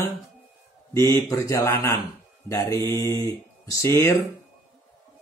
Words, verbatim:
di perjalanan dari Mesir